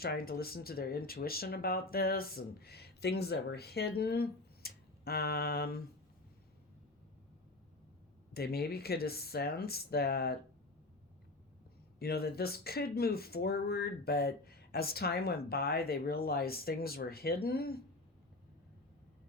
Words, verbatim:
trying to listen to their intuition about this and things that were hidden. Um, they maybe could have sensed that, you know, that this could move forward, but as time went by, they realized things were hidden.